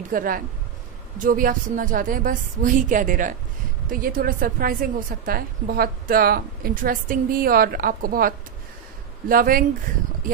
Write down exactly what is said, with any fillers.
कर रहा है, जो भी आप सुनना चाहते हैं बस वही कह दे रहा है। तो ये थोड़ा सरप्राइजिंग हो सकता है, बहुत इंटरेस्टिंग uh, भी, और आपको बहुत लविंग